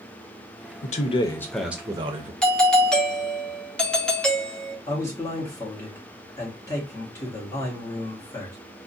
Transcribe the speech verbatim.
Two days passed without it. I was blindfolded and taken to the lime room first.